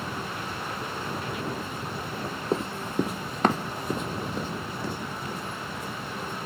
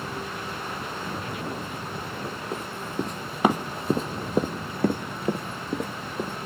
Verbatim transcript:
(no speech)